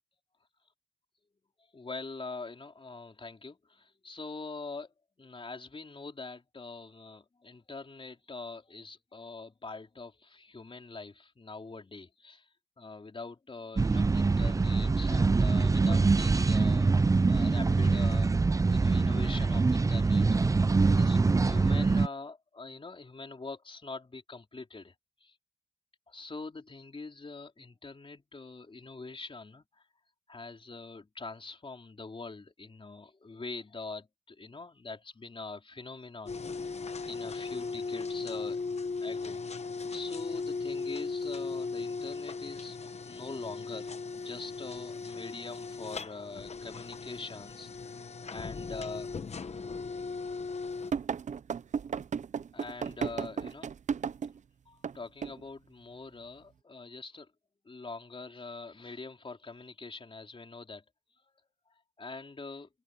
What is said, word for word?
Well, uh, you know, uh, thank you. So, uh, n- as we know that um, uh, internet uh, is a part of human life nowadays. Uh, without uh, you know internet and uh, without this uh, uh, rapid uh, you know innovation of internet, this human uh, uh, you know human works not be completed. So the thing is, uh, internet uh, innovation has uh, transformed the world in a way that you know that's been a phenomenon in a few decades uh, ago. So the thing is, uh, the internet is no longer just a medium for uh, communications and uh, and uh, you know talking about more uh, uh, just a longer uh, medium for communication, as we know that. And uh,